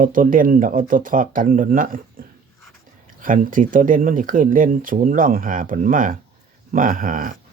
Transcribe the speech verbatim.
เอาตัวเด่นดอกเอาตัวทอกันหล่นนะขันสีตัวเด่นมันจะขึ้นเล่นศูนย์ร่องหาผลมามาหา